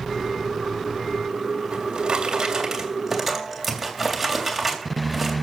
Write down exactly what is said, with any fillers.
(no speech)